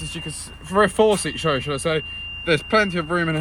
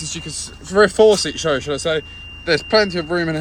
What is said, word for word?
As you can, for a four-seat show, should I say, there's plenty of room in